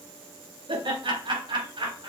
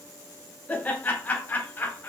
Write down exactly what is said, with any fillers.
(no speech)